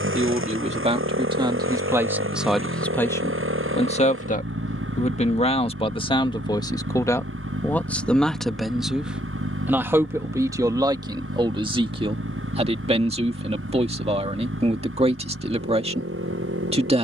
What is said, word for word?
The orderly was about to return to his place at the side of his patient, when Servadac, who had been roused by the sound of voices, called out, "What's the matter, Ben-Zoof?" "And I hope it will be to your liking, old Ezekiel," added Ben-Zoof in a voice of irony, and with the greatest deliberation. "Today